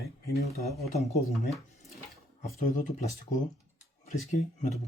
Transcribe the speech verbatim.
είναι όταν, όταν κόβουμε αυτό εδώ το πλαστικό βρίσκει με το που